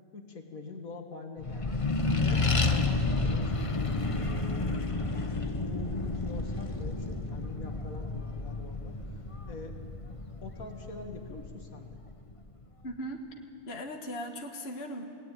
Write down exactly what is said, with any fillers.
üç çekmeceli dolap haline geldi. Şu kendim yaptıran ee, o tarz bir şeyler yapıyor musun sen de? Hı hı. Ya evet ya çok seviyorum.